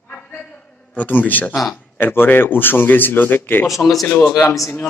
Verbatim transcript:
প্রথম বিশ্বাস। হ্যাঁ, এরপরে ওর সঙ্গে ছিল ওর সঙ্গে ছিল ওকে আমি চিনি